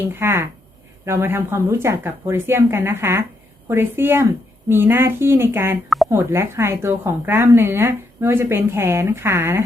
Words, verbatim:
เองค่ะเรามาทำความรู้จักกับโพแทสเซียมกันนะคะโพแทสเซียมมีหน้าที่ในการหดและคลายตัวของกล้ามเนื้อไม่ว่าจะเป็นแขนขานะคะ